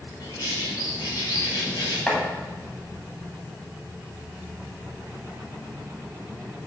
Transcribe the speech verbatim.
(no speech)